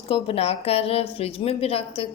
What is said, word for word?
इसको बनाकर फ्रिज में भी रख